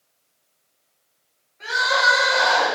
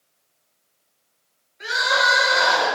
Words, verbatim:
(no speech)